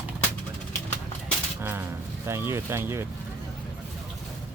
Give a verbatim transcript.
อ่าแป้งยืดแป้งยืด